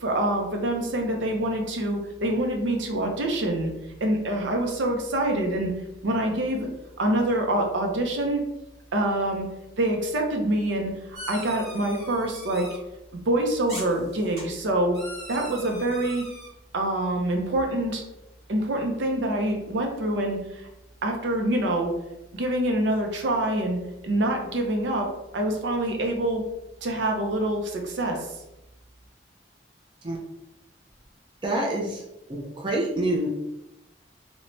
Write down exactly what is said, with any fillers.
for uh, for them saying that they wanted to they wanted me to audition, and uh, I was so excited. And when I gave another au- audition, um, they accepted me, and I got my first like voiceover gig. So that was a very um, important important thing that I went through. And after you know giving it another try and not giving up, I was finally able to have a little success. That is great news.